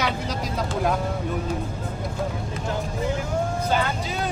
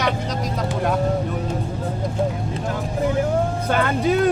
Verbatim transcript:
Sabi na team na pula, yun yung... Saan, dude?